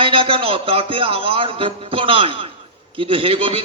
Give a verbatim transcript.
না কেন তাতে আমার দুঃখ নাই, কিন্তু হে গোবিন্দ